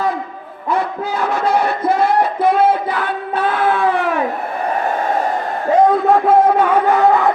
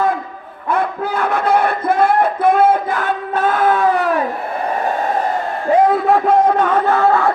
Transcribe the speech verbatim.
আপনি আমাদের ছেড়ে চলে যান না। এই দেখেন হাজার